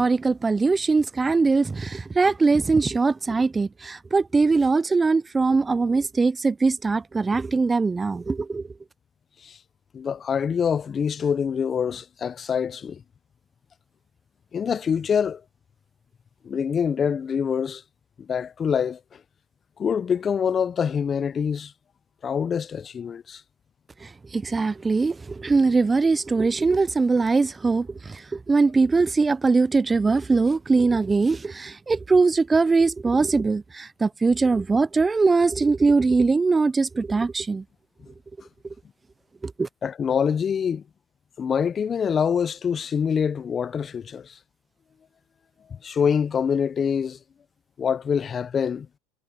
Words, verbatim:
historical pollution scandals, reckless and short sighted, but they will also learn from our mistakes if we start correcting them now. The idea of restoring rivers excites me. In the future, bringing dead rivers back to life could become one of the humanity's proudest achievements. Exactly. River restoration will symbolize hope. When people see a polluted river flow clean again, it proves recovery is possible. The future of water must include healing, not just protection. Technology might even allow us to simulate water futures, showing communities what will happen